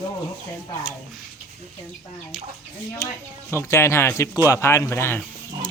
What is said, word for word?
โลหกแสนปลายหกแสนปลายอันนี้เอาไว้หกแสนห้าสิบกว่าพันไปได้